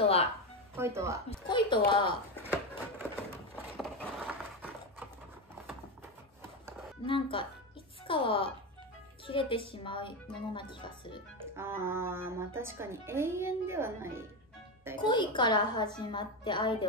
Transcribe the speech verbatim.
とは恋とは恋とはなんかいつかは切れてしまうものな気がする。あー、まあ確かに永遠ではない。恋から始まって愛で